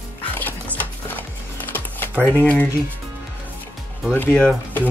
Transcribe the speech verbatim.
Fighting energy. Olivia.